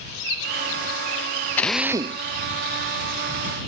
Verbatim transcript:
(no speech)